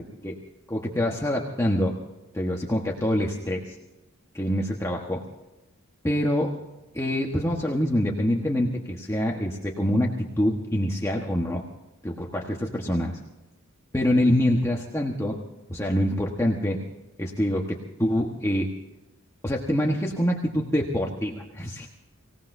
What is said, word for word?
que como que te vas adaptando, te digo, así como que a todo el estrés que en ese trabajo. Pero, eh, pues vamos a lo mismo, independientemente que sea este, como una actitud inicial o no, digo, por parte de estas personas. Pero en el mientras tanto, o sea, lo importante es, te digo, que tú, eh, o sea, te manejes con una actitud deportiva, ¿sí?